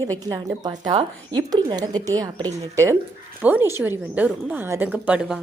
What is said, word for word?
வைக்கலான்னு பார்த்தா இப்படி நடந்துட்டே அப்படின்னுட்டு புவனேஸ்வரி வந்து ரொம்ப ஆதங்கப்படுவாங்க.